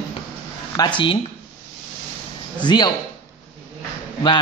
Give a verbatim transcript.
ba chín rượu và